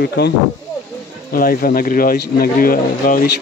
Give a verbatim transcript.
Live nagrywaliśmy